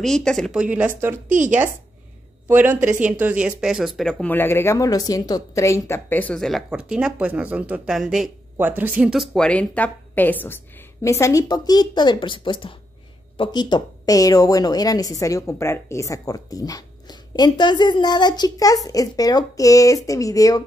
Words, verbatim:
Ahorita el pollo y las tortillas fueron trescientos diez pesos, pero como le agregamos los ciento treinta pesos de la cortina, pues nos da un total de cuatrocientos cuarenta pesos. Me salí poquito del presupuesto, poquito, pero bueno, era necesario comprar esa cortina. Entonces nada, chicas, espero que este video